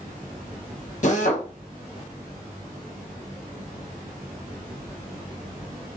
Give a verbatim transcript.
(no speech)